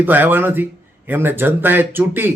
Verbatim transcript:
તો આવ્યા નથી, એમને જનતાએ ચૂંટી